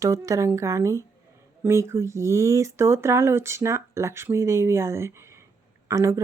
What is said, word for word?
స్తోత్రం కానీ మీకు ఏ స్తోత్రాలు వచ్చినా లక్ష్మీదేవి అనుగ్రహం